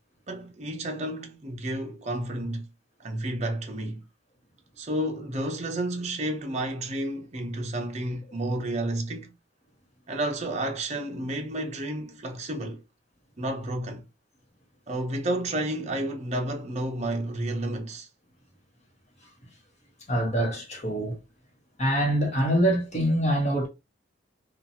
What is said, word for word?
But each attempt gave confidence and feedback to me. So those lessons shaped my dream into something more realistic, and also action made my dream flexible, not broken. Uh, without trying, I would never know my real limits. Uh, that's true. And another thing I noticed